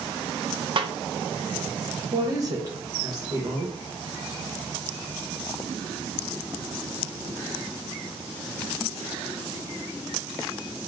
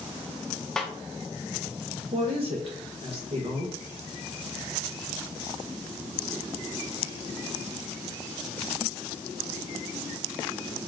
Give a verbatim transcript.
What is it? asked Thibault.